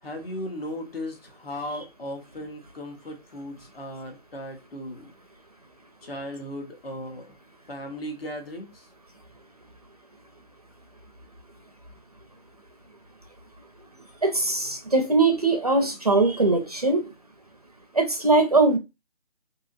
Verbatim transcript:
Have you noticed how often comfort foods are tied to childhood or family gatherings? It's definitely a strong connection. It's like a